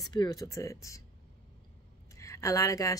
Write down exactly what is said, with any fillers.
spiritual touch. A lot of guys